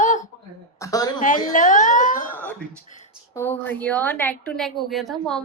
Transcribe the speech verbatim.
hello ओ भैया neck to neck हो गया था मॉम